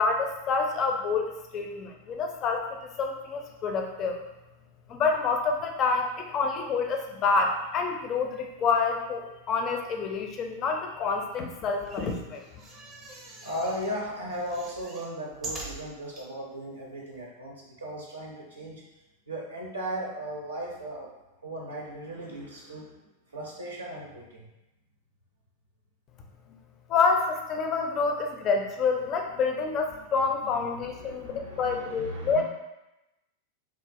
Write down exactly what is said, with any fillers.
That is such a bold statement. You know, self-criticism feels productive, but most of the time it only holds us back. And growth requires ho- honest evaluation, not the constant self-punishment. Uh, yeah, I have also learned that growth isn't just about doing everything at once because trying to change your entire uh, life uh, overnight usually leads to frustration and quitting. While sustainable growth is gradual, like building a strong foundation brick by brick, where